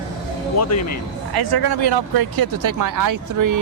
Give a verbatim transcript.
What do you mean? Is there going to be an upgrade kit to take my i three